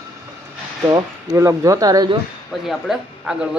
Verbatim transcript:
તો વ્લોગ જોતા રહેજો, પછી આપણે આગળ